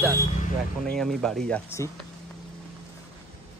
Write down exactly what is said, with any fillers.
এখনই আমি বাড়ি যাচ্ছি।